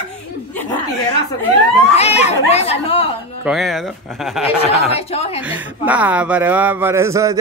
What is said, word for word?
Tijerazo, tijerazo. No, no. Con ella, ¿no? Es show, es show, gente, por favor. Nah, para, para eso